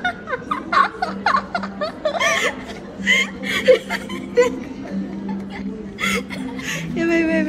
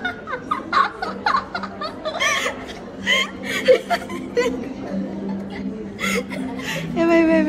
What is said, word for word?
Ya,